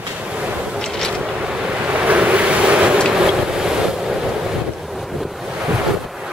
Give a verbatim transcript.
(no speech)